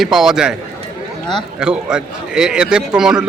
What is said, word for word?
পাওয়া যায়, এতে প্রমাণ হলো